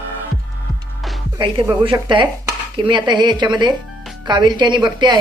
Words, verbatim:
इथे बघू शकताय की मी आता हे याच्यामध्ये काविलत्याने बघते आहे.